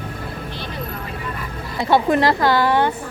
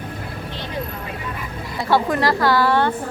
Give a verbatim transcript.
ขอบคุณนะคะ